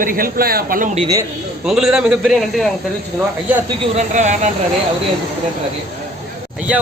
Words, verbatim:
பெரிய ஹெல்ப்லாம் பண்ண முடியுது. உங்களுக்கு தான் மிகப்பெரிய நன்றி நாங்கள் தெரிவிச்சுக்கணும். ஐயா தூக்கி விடுறான்றா வேணான்றாரு, அவரே எந்திரிச்சுறாரு. ஐயா